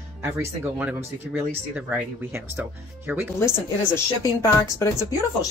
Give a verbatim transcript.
every single one of them so you can really see the variety we have. So here we go. Listen, it is a shipping box, but it's a beautiful